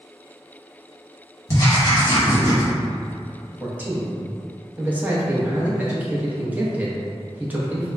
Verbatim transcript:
fourteen. And besides being highly educated and gifted, he took